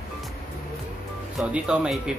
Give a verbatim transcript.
So dito may